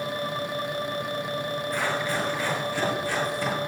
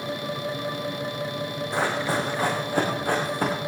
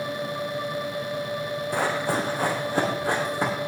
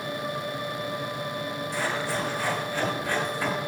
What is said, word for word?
(no speech)